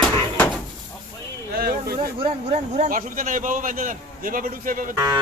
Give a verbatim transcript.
ঘুরান ঘুরান ঘুরান ঘুরান অসুবিধা নাই বাবু বাইন্ধে দেন যেভাবে ঢুকছে এভাবে